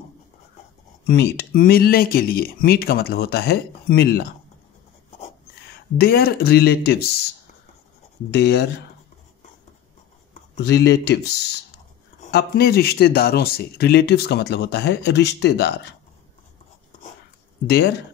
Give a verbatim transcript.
Meet, मिलने के लिए, मीट का मतलब होता है मिलना। देयर रिलेटिव्स, देयर रिलेटिव्स, अपने रिश्तेदारों से, रिलेटिव्स का मतलब होता है रिश्तेदार। देयर